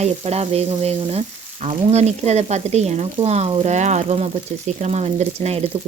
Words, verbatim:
எப்படா வேகும் வேகும்னு. அவங்க நிற்கிறத பார்த்துட்டு எனக்கும் ஒரு ஆர்வமாக போச்சு, சீக்கிரமாக வெந்துருச்சுன்னா எடுத்து